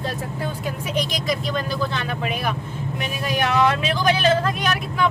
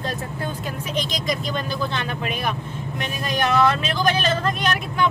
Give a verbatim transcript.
कर सकते हैं, उसके अंदर से एक एक करके बंदे को जाना पड़ेगा। मैंने कहा यार, मेरे को पहले लग रहा था कि यार कितना